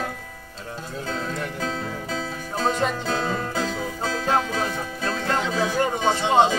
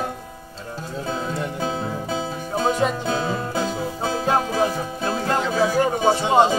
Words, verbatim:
Siamo senti? Non mi chiamo, non mi chiamo davvero qualcosa.